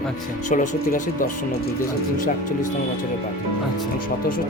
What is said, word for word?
আচ্ছা ষোলোশো তিরাশি দশ নব্বই দুশো তিনশো আটচল্লিশতম বছরের পাখি। আচ্ছা সতেরোশো